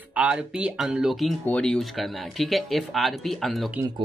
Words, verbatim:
R P unlocking code use करना है, ठीक है, F R P unlocking code.